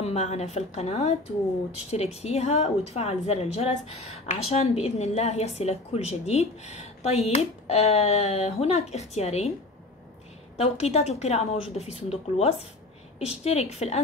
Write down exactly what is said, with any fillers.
معنا في القناة وتشترك فيها وتفعل زر الجرس عشان بإذن الله يصلك كل جديد. طيب آه هناك اختيارين، توقيتات القراءة موجودة في صندوق الوصف. اشترك في الأنسة